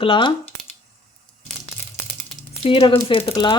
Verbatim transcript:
சேர்த்துக்கலாம். சீரகம் சேர்த்துக்கலாம்.